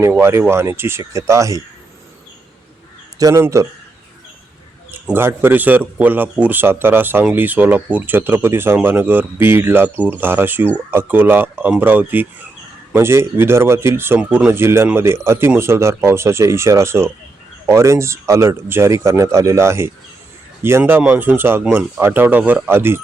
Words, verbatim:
वारे वाहण्याची शक्यता आहे. त्यानंतर घाट परिसर कोल्हापूर, सातारा, सांगली, सोलापूर, छत्रपती संभाजीनगर, बीड, लातूर, धाराशिव, अकोला, अमरावती म्हणजे विदर्भातील संपूर्ण जिल्ह्यांमध्ये अतिमुसळधार पावसाच्या इशारासह ऑरेंज अलर्ट जारी करण्यात आलेला आहे. यंदा मान्सूनचं आगमन आठवडाभर आधीच